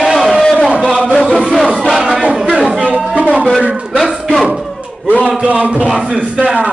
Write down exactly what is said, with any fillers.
Come on, dog. Let's go. Come on, baby. Let's go. Raw dog Boston style.